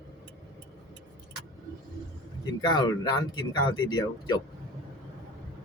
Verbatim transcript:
กินข้าวร้านกินข้าวทีเดียวจบ